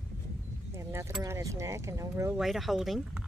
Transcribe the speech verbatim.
We have nothing around his neck and no real way to hold him.